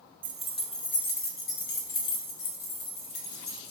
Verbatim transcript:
(no speech)